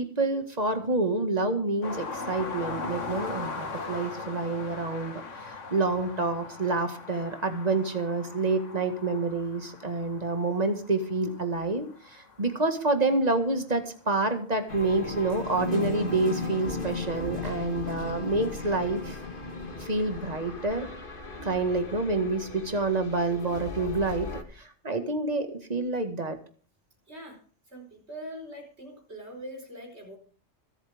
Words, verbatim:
People for whom love means excitement, like no butterflies flying around, long talks, laughter, adventures, late night memories, and uh, moments they feel alive. Because for them, love is that spark that makes you know ordinary days feel special and uh, makes life feel brighter. Kind like no when we switch on a bulb or a tube light, I think they feel like that. Yeah, some people like think love is like about